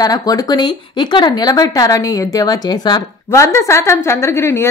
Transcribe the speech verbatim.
తన కొడుకుని ఇక్కడ నిలబెట్టారని ఎద్దేవా చేశారు. వంద శాతం చంద్రగిరి